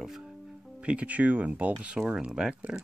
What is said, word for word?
of Pikachu and Bulbasaur in the back there.